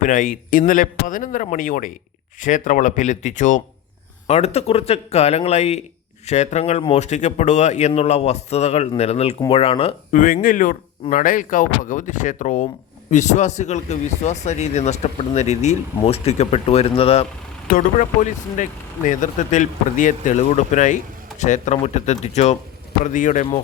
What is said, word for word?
നടത്തിപ്പിനായി ഇന്നലെ പതിനൊന്നര മണിയോടെ ക്ഷേത്രവളപ്പിലെത്തിച്ചു. അടുത്ത കുറച്ച് കാലങ്ങളായി ക്ഷേത്രങ്ങൾ മോഷ്ടിക്കപ്പെടുക എന്നുള്ള വസ്തുതകൾ നിലനിൽക്കുമ്പോഴാണ് വെങ്ങല്ലൂർ നടയൽക്കാവ് ഭഗവതി ക്ഷേത്രവും വിശ്വാസികൾക്ക് വിശ്വാസരീതി നഷ്ടപ്പെടുന്ന രീതിയിൽ മോഷ്ടിക്കപ്പെട്ടു വരുന്നത്. തൊടുപുഴ പോലീസിൻ്റെ നേതൃത്വത്തിൽ പ്രതിയെ തെളിവെടുപ്പിനായി ക്ഷേത്രമുറ്റത്തെത്തിച്ചു. പ്രതിയുടെ